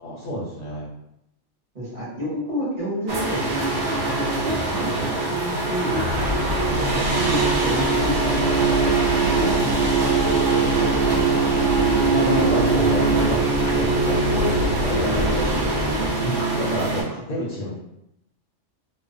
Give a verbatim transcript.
そうです。あ、横こ横綱相撲っていうのは、あの、少しあの、筋肉筋肉を意識した、あの、あの、内容がこうやりながら相手をこう、こう、あの、いくだからこう勝てるチーム